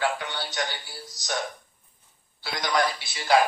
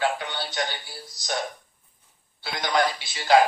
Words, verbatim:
डॉक्टरला विचारलं की सर तुम्ही तर माझी पिशवी काढ